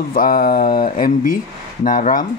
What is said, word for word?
uh, M B na RAM.